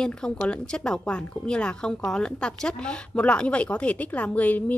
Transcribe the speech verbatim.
không có lẫn chất bảo quản cũng như là không có lẫn tạp chất. Một lọ như vậy có thể tích là mười mi li lít